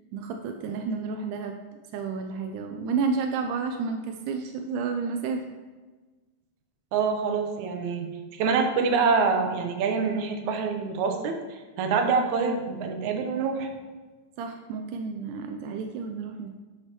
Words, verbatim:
نخطط إن إحنا نروح دهب سوا والّا حاجة، ومنها نشجّع بعض عشان ما نكسّلش بسبب المسافة. آه خلاص يعني أنتِ كمان هتكوني بقى يعني جاية من ناحية البحر المتوسط، فهتعدّي على القاهرة، نبقى نتقابل ونروح. صح، ممكن أعدّي عليكِ ونروح